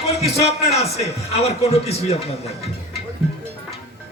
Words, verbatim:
কিছু আপনার আছে, আবার কোনো কিছুই আপনার নাই।